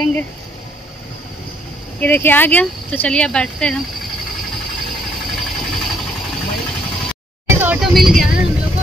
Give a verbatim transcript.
ये देखिए आ गया, तो चलिए अब बैठते हैं हम। ऑटो मिल गया है हम लोग को।